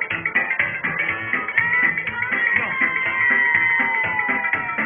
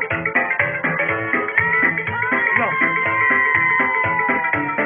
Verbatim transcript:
(no speech)